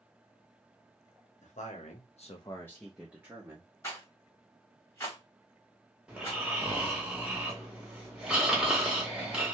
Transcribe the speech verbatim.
firing, so far as he could determine.